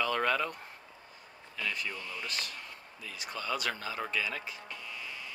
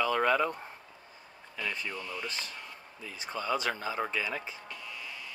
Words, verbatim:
Colorado, and if you will notice, these clouds are not organic.